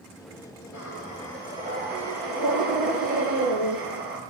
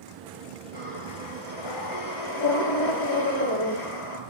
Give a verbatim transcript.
(no speech)